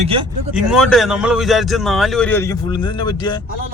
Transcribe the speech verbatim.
ഇങ്ങോട്ടേ നമ്മൾ വിചാരിച്ച നാല് വരി ആയിരിക്കും ഫുള്ള്. ഇതിനെ പറ്റിയ